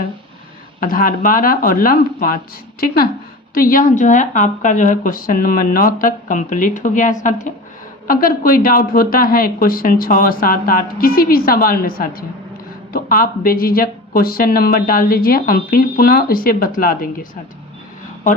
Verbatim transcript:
आधार बारह और लंब पाँच, ठीक ना। तो यह जो है आपका जो है क्वेश्चन नंबर नौ तक कंप्लीट हो गया है साथियों। अगर कोई डाउट होता है क्वेश्चन छः सात आठ किसी भी सवाल में साथियों, तो आप बेझिझक क्वेश्चन नंबर डाल दीजिए, हम फिर पुनः इसे बतला देंगे साथियों। और